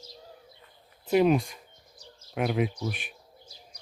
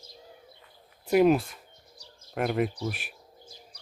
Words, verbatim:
Цимус, перший кущ.